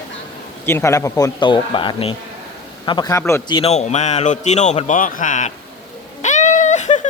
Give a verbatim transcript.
กินข้าวแล้วพะโพนโตกบาทนี้ถ้าประคับโหลดจีโน่มาโหลดจีโน่พันบ่ขาด